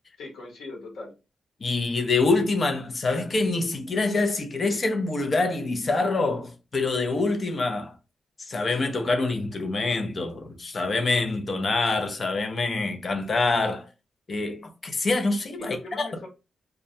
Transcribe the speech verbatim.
Sí, coincido total. Y de última, ¿sabés qué? Ni siquiera ya, si querés ser vulgar y bizarro, pero de última, sabeme tocar un instrumento, sabeme entonar, sabeme cantar, eh, aunque sea, no sé, Sí, lo que más me, bailar. sor-